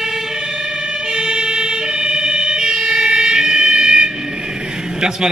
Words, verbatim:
Das war